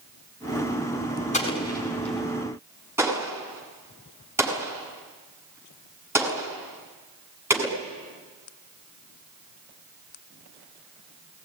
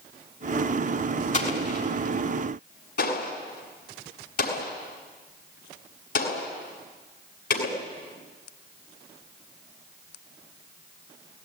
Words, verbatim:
(no speech)